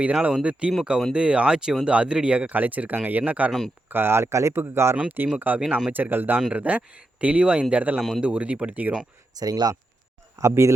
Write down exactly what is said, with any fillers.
இதனால் வந்து திமுக வந்து ஆட்சியை வந்து அதிரடியாக கலைச்சிருக்காங்க. என்ன காரணம்? க கலைப்புக்கு காரணம் திமுகவின் அமைச்சர்கள் தான்றதை தெளிவாக இந்த இடத்துல நம்ம வந்து உறுதிப்படுத்திக்கிறோம். சரிங்களா? அப்படி இதில்